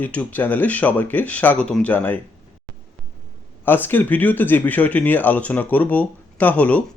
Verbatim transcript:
YouTube চ্যানেলে সবাইকে স্বাগতম জানাই। আজকের ভিডিওতে যে বিষয়টি নিয়ে আলোচনা করব তা হলো